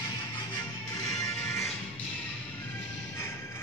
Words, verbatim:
(no speech)